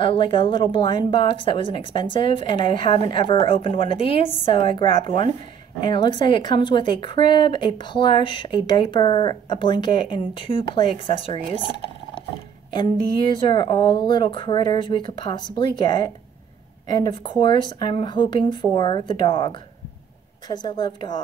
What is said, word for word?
a, like a little blind box that was inexpensive, and I haven't ever opened one of these, so I grabbed one. And it looks like it comes with a crib, a plush, a diaper, a blanket, and two play accessories. And these are all the little critters we could possibly get. And of course, I'm hoping for the dog, because I love dogs.